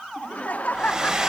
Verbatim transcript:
(no speech)